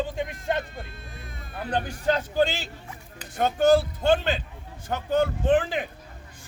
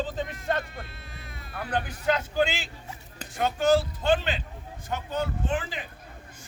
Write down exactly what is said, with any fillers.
বিশ্বাস করি আমরা বিশ্বাস করি সকল ধর্মের সকল বর্ণের